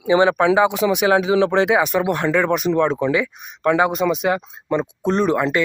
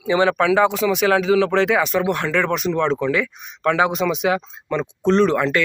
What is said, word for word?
ఏమైనా పండాకు సమస్య లాంటిది ఉన్నప్పుడు అయితే అసర్బో హండ్రెడ్ పర్సెంట్ వాడుకోండి. పండాకు సమస్య, మనకు కుళ్ళుడు అంటే